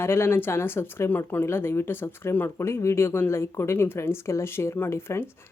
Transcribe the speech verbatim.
ಯಾರೆಲ್ಲ ನನ್ನ channel subscribe ಮಾಡ್ಕೊಂಡಿಲ್ಲ ದಯವಿಟ್ಟು ಸಬ್ಸ್ಕ್ರೈಬ್ ಮಾಡ್ಕೊಳ್ಳಿ. ವಿಡಿಯೋಗೊಂದು ಲೈಕ್ ಕೊಡಿ, ನಿಮ್ಮ ಫ್ರೆಂಡ್ಸ್ಗೆಲ್ಲ ಶೇರ್ ಮಾಡಿ ಫ್ರೆಂಡ್ಸ್.